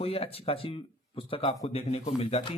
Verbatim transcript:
कोई अच्छी खासी पुस्तक आपको देखने को मिल जाती है।